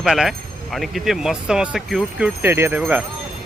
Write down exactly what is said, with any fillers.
पाहिलाय आणि किती मस्त मस्त क्यूट क्यूट टेडी आहेत बघा.